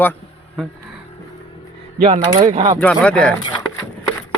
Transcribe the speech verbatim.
ย้อนเอาเลยครับย้อนว่าแต่